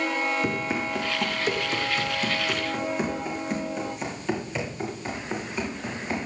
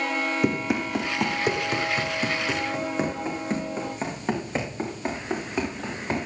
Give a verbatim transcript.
(no speech)